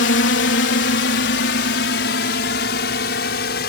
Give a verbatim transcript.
(no speech)